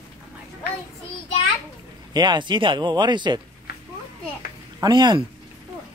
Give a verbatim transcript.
Oh, see that? Yeah, I see that. Well, what is it? What's it? Ano yan?